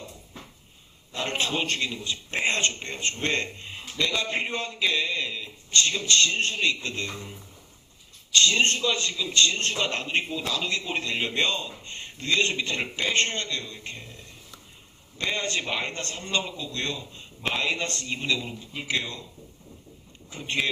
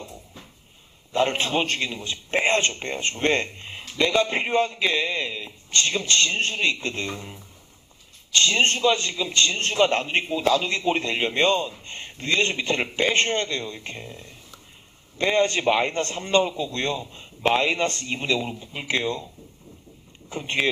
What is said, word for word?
나를 두 번 죽이는 거지. 빼야죠, 빼야죠. 왜? 내가 필요한 게 지금 진수로 있거든. 진수가 지금 진수가 나누기 꼴, 나누기 꼴이 되려면 위에서 밑에를 빼셔야 돼요. 이렇게 빼야지 마이너스 삼 나올 거고요. 마이너스 이분의 오로 묶을게요. 그럼 뒤에